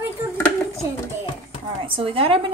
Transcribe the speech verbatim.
Alright, so we got our banana.